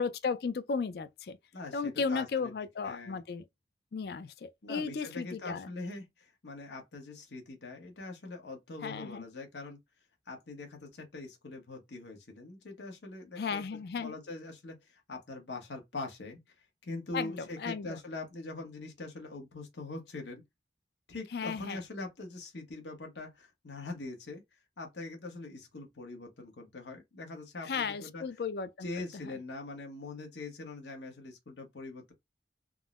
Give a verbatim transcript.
খরচটাও কিন্তু কমে যাচ্ছে না এবং সেটা কেউ তো না কেউ আসলেই ঠিক। হয়তো হ্যাঁ। আমাদের নিয়ে আসছে। না এই যে বিষয়টা কিন্তু স্মৃতিটা আসলে মানে আপনার যে স্মৃতিটা এটা আসলে অর্থবহ হ্যাঁ, হ্যাঁ। বলা যায়। কারণ আপনি দেখা যাচ্ছে একটা স্কুলে ভর্তি হয়েছিলেন। যেটা আসলে দেখা হ্যাঁ, যাচ্ছে হ্যাঁ, হ্যাঁ। বলা যায় যে আসলে আপনার বাসার পাশে। কিন্তু একদম, সেক্ষেত্রে একদম। আসলে আপনি যখন জিনিসটা আসলে অভ্যস্ত হচ্ছিলেন, ঠিক হ্যাঁ, তখনই হ্যাঁ। আসলে আপনার যে স্মৃতির ব্যাপারটা নাড়া দিয়েছে। আপনাকে কিন্তু আসলে স্কুল পরিবর্তন করতে হয়। দেখা যাচ্ছে আপনি হ্যাঁ, কিন্তু ওটা স্কুল পরিবর্তন করতে হয়। চেয়েছিলেন না। মানে মনে চেয়েছিলেন যে আমি আসলে স্কুলটা পরিবর্তন